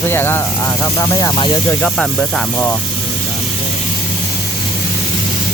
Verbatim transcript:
ส่วนใหญ่ก็อ่าถ้าถ้าไม่อยากมาเยอะเกินก็ปั่นเบอร์สามพอ